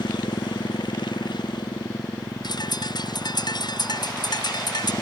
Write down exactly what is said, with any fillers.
(no speech)